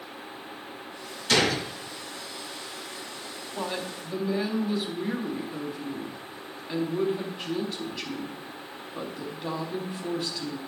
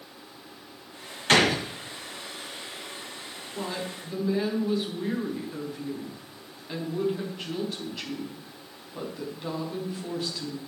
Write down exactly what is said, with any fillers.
Why, the man was weary of you, and would have jilted you, but that Dobbin forced him